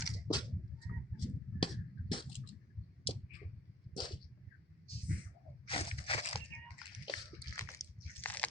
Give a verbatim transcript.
(no speech)